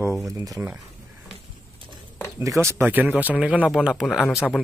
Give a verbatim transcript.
Oh, mboten ternak. Niku sebagian kosong niku napa napun anu sampun